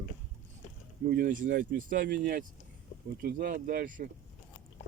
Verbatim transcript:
Люди начинают места менять. Вот туда, дальше.